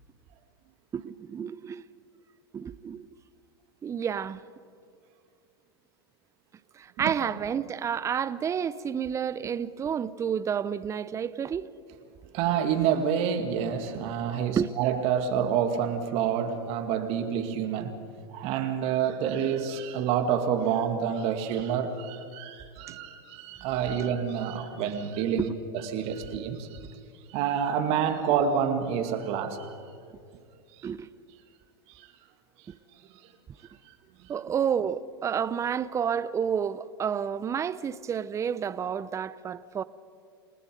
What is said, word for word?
Yeah, I haven't. Uh, are they similar in tone to the Midnight Library? Uh, in a way, yes. Uh, his characters are often flawed uh, but deeply human, and uh, there is a lot of uh, warmth and uh, humor, uh, even uh, when dealing with the serious themes. Uh, a Man Called One is a classic. Oh, oh, a man called Oh. Uh, my sister raved about that one for.